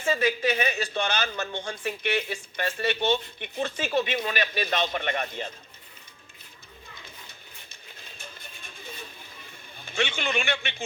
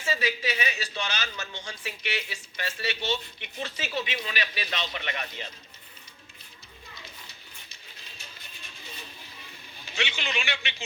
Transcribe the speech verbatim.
कैसे देखते हैं इस दौरान मनमोहन सिंह के इस फैसले को कि कुर्सी को भी उन्होंने अपने दांव पर लगा दिया था? बिल्कुल, उन्होंने अपनी